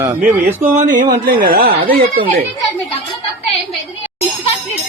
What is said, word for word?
మేము వేసుకోమని ఏమంటలేం కదా, అదే చెప్తుండే.